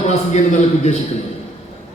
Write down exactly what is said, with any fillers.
മാസികയിൽ നൽകി ഉദ്ദേശിക്കുന്നത്.